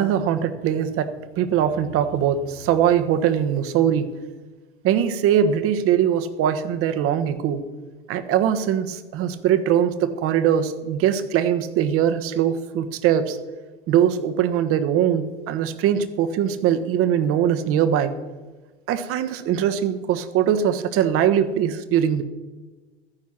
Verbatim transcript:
Another haunted place that people often talk about, Savoy Hotel in Missouri. Many say a British lady was poisoned there long ago, and ever since her spirit roams the corridors. Guests claims they hear slow footsteps, doors opening on their own, and a strange perfume smell even when no one is nearby. I find this interesting because hotels are such a lively place during the